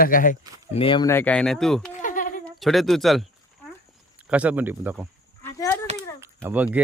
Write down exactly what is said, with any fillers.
काय नियम नाही काय नाही. तू छोटे तू चल कशात पण टिपून दाखव बघ घे.